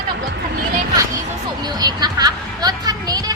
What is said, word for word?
กับรถคันนี้เลยค่ะ Isuzu Mu X นะคะรถคันนี้ได้